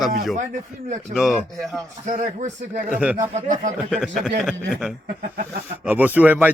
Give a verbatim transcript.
tam widział. Fajny film leciał, no. Czterech łysych jak robi napad na fabrykę grzebieni, nie? Albo słuchaj,